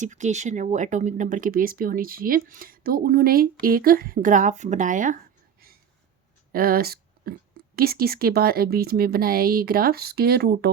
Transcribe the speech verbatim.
Classification है वो atomic number के बेस पे होनी चाहिए। तो उन्होंने एक ग्राफ बनाया, आ, किस किस के बाद बीच में बनाया ये ग्राफ, स्क्वायर रूट ऑफ